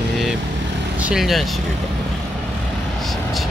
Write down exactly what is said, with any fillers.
십칠 년식일 겁니다. 십칠.